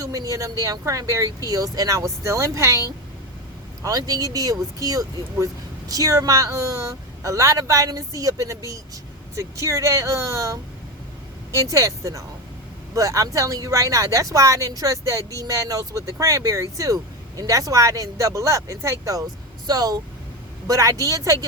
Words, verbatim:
too many of them damn cranberry pills, and I was still in pain. Only thing it did was kill, it was cure my uh a lot of vitamin C up in the beach to cure that um intestinal. But I'm telling you right now, that's why I didn't trust that D-Manos with the cranberry too, and that's why I didn't double up and take those. So, but I did take it.